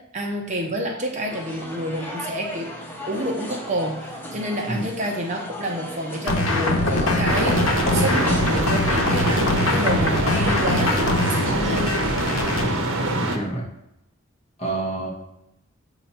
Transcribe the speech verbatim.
ăn kèm với lại trái cây, tại vì mọi người cũng sẽ, kiểu, uống đồ uống có cồn, cho nên là ăn trái cây thì nó cũng là một phần để cho mọi người những cái sức nhiều hơn những cái đồ ăn quá. Hiểu rồi. Ờ